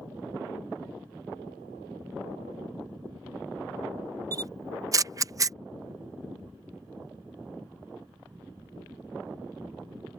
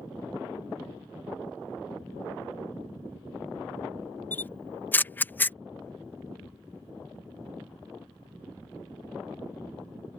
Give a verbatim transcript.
(no speech)